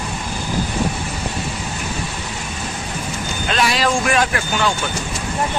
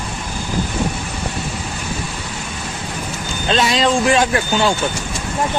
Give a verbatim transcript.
એટલે અહીંયા ઉભી રાખજે ખૂણા ઉપર.